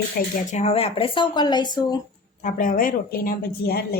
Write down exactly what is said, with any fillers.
થઈ ગયા છે. હવે આપણે સર્વ કરી લઈશું. આપણે હવે રોટલીના ભજીયા લઈ